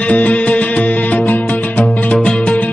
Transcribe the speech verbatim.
(no speech)